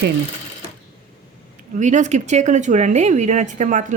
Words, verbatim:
Video skip చేయకుండా చూడండి. Video నచ్చితే మాత్రం